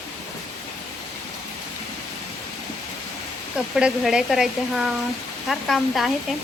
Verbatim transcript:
कपडे घड्या करायचे, हा फार काम तर आहे ते.